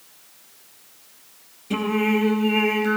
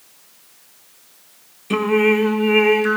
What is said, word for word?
(no speech)